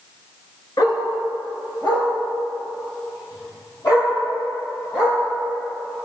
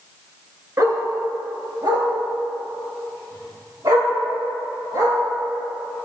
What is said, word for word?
(no speech)